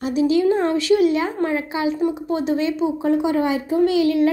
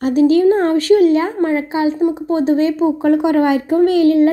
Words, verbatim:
അതിൻ്റെയൊന്നും ആവശ്യമില്ല. മഴക്കാലത്ത് നമുക്ക് പൊതുവേ പൂക്കൾ കുറവായിരിക്കും. വെയിലുള്ള